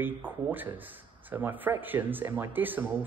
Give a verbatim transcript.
three quarters. So my fractions and my decimals